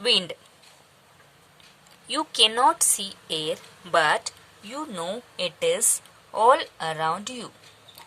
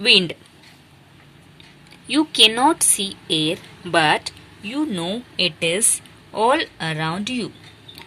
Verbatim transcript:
Wind. You cannot see air, but you know it is all around you.